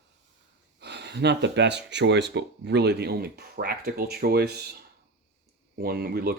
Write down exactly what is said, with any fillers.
not the best choice, but really the only practical choice when we look